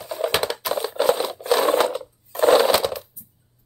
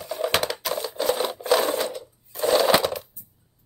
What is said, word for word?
(no speech)